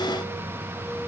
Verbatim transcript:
(no speech)